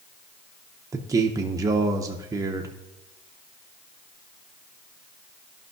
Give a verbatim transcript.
The gaping jaws appeared.